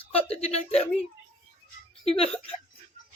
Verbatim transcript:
কতদিন হইতে আমি কিভাবে